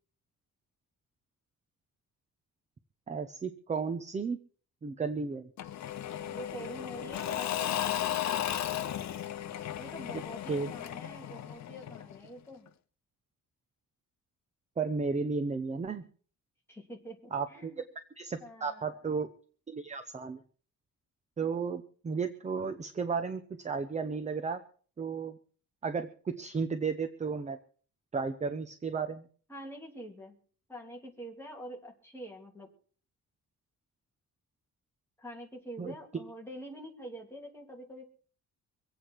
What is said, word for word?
ऐसी कौन सी गली है ये थोड़ी मूवी है यार, ये तो बहुत ही कि आसान है, बहुत ही आसान है ये तो। पर मेरे लिए नहीं है ना। आपको ये पहले से पता था हाँ, तो इसके लिए आसान है। तो मुझे तो इसके बारे में कुछ आइडिया नहीं लग रहा, तो अगर कुछ हिंट दे दे तो मैं ट्राई करूं इसके बारे में। खाने की चीज है, खाने की चीज है और अच्छी है मतलब, खाने की चीज तो है टी, और डेली भी नहीं खाई जाती है लेकिन कभी कभी